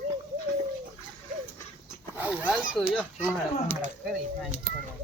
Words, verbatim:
આવું હાલતું જો ઘોડા ઘોડા કરી સાંજ કરો